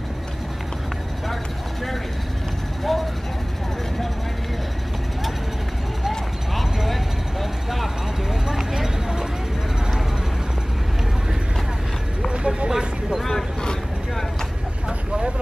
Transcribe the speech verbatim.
Go ahead.